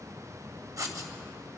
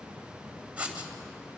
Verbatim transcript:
(no speech)